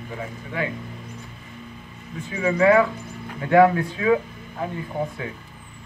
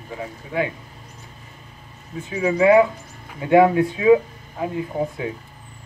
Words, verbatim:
Monsieur le maire, mesdames, messieurs, amis français,